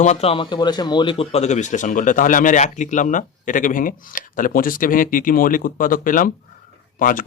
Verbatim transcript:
শুধুমাত্র আমাকে বলেছে মৌলিক উৎপাদকে বিশ্লেষণ করতে, তাহলে আমি আর এক লিখলাম না এটাকে ভেঙে, তাহলে পঁচিশকে ভেঙে কী কী মৌলিক উৎপাদক পেলাম, পাঁচ